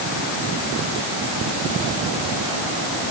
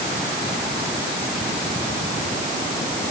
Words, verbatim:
(no speech)